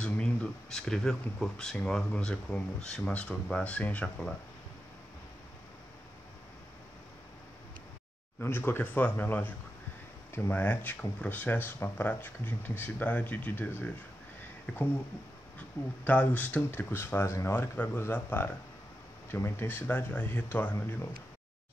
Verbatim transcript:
Resumindo, escrever com o corpo sem órgãos é como se masturbar sem ejacular. Não de qualquer forma, é lógico. Tem uma ética, um processo, uma prática de intensidade e de desejo. É como o tal e os tântricos fazem. Na hora que vai gozar, para. Tem uma intensidade, aí retorna de novo.